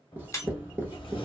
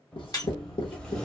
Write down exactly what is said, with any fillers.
(no speech)